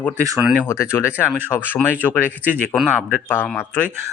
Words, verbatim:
পরবর্তী শুনানি হতে চলেছে। আমি সবসময় চোখে রেখেছি, যে কোনো আপডেট পাওয়া মাত্রই